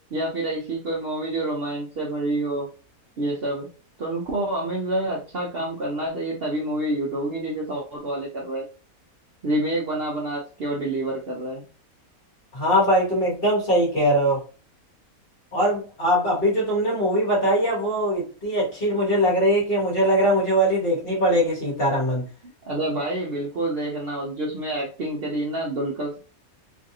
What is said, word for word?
या फिर ऐसी कोई मूवी जो रोमांस से भरी हो, ये सब। तो उनको हमें मतलब अच्छा काम करना चाहिए तभी मूवी हिट होगी, जैसे साउथ वाले कर रहे हैं, रीमेक बना बना के वो डिलीवर कर रहे हैं। हाँ भाई, तुम एकदम सही कह रहे हो। और आप अभी जो तुमने मूवी बताई है वो इतनी अच्छी मुझे लग रही है कि मुझे लग रहा है मुझे वाली देखनी पड़ेगी, सीतारमन। अरे भाई बिल्कुल देखना, जिसमें एक्टिंग करी ना दुलकर